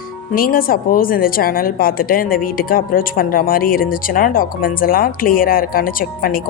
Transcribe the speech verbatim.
நீங்கள் சப்போஸ் இந்த சேனல் பார்த்துட்டு இந்த வீட்டுக்கு அப்ரோச் பண்ணுற மாதிரி இருந்துச்சுன்னா டாக்குமெண்ட்ஸ் எல்லாம் கிளியராக இருக்கான்னு செக் பண்ணிக்கோ.